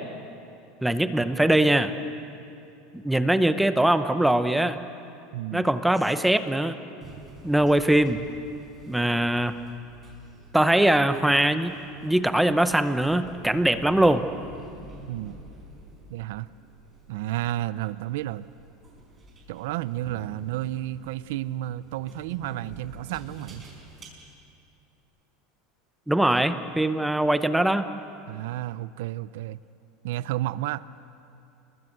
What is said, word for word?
là nhất định phải đi nha. Nhìn nó như cái tổ ong khổng lồ vậy á. Nó còn có bãi xếp nữa, nơi quay phim. Mà tao thấy à, hoa với cỏ trên đó xanh nữa, cảnh đẹp lắm luôn. Ừ. Vậy hả? À rồi tao biết rồi. Chỗ đó hình như là nơi quay phim Tôi Thấy Hoa Vàng Trên Cỏ Xanh đúng không mày? Đúng rồi, phim uh, quay trên đó đó. À ok ok, nghe thơ mộng á.